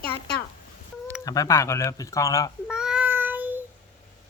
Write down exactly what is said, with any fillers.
ต่อต่อทำไปปากก่อนเลยปิดกล้องแล้ว